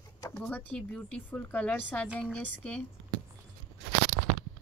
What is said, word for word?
बहुत ही beautiful colours आ जाएंगे इसके।